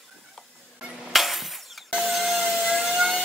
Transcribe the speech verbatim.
(no speech)